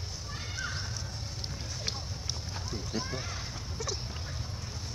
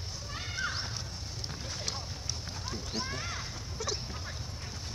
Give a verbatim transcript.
This way.